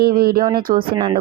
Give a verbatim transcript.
ఈ వీడియోని చూసినందుకు